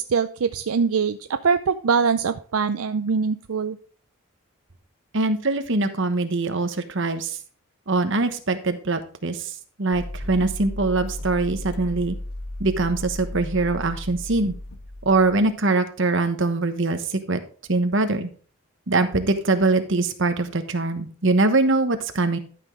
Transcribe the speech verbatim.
still keeps you engaged, a perfect balance of fun and meaningful. And Filipino comedy also thrives on unexpected plot twists, like when a simple love story suddenly becomes a superhero action scene, or when a character random reveals secret twin brother. The unpredictability is part of the charm. You never know what's coming.